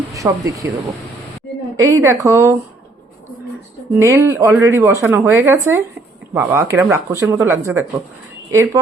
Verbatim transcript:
সব দেখিয়ে দেবো। এই দেখো নেল অলরেডি বসানো হয়ে গেছে। বাবা কিরম রাক্ষসের মতো লাগছে দেখো। এরপর